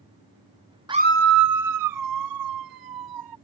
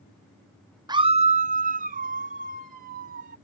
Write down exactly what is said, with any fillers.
(no speech)